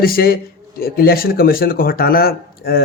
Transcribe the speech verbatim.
से election commission को हटाना